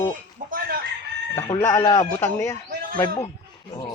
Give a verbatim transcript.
Dakula ala butang niya. May bug.